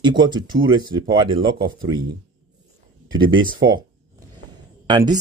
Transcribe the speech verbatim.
equal to two raised to the power the log of three to the base four. And this